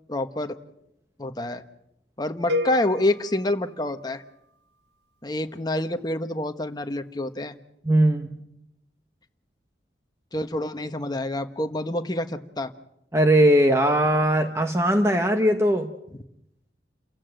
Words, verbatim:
Proper होता है। और मटका है वो, एक सिंगल मटका होता है। एक नारियल के पेड़ में तो बहुत सारे नारियल लटके होते हैं। हम्म। चलो छोड़ो, नहीं समझ आएगा आपको। मधुमक्खी का छत्ता। अरे यार, आसान था यार ये तो।